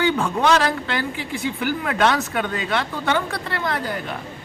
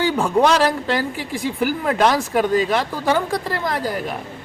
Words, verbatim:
कोई भगवा रंग पहन के किसी फिल्म में डांस कर देगा तो धर्म खतरे में आ जाएगा।